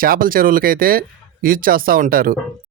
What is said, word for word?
చేపల చెరువులకైతే యూజ్ చేస్తూ ఉంటారు.